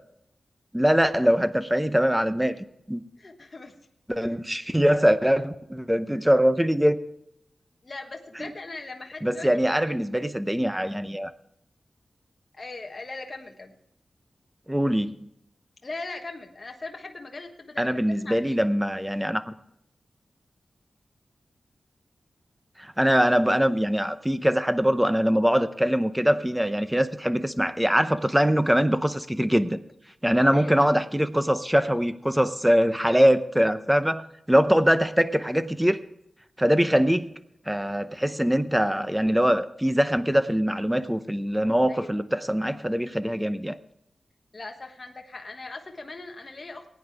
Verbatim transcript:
لا لا، لو هترفعيني تمام على دماغي. بس ده انت يا سلام، ده انت تشرفيني جدا. لا بس بجد انا لما حد بس بيقول يعني لي انا بالنسبه لي صدقيني ع- يعني آه لا لا كمل كمل. قولي. لا لا كمل، انا اصل أنا بحب مجال الطب ده انا فبحب اسمع بالنسبه لي فيه. لما يعني انا انا انا انا يعني في كذا حد برضو، انا لما بقعد اتكلم وكده في يعني في ناس بتحب تسمع، عارفه بتطلعي منه كمان بقصص كتير جدا. يعني انا ممكن ايوه اقعد احكي لك قصص شفوي، قصص آه، حالات، آه، فاهمه اللي هو بتقعد بقى تحتك بحاجات كتير. فده بيخليك آه، تحس ان انت يعني اللي هو في زخم كده في المعلومات وفي المواقف ايوه. اللي بتحصل معاك، فده بيخليها جامد يعني. لا صح عندك حق، انا اصلا كمان انا ليا اخت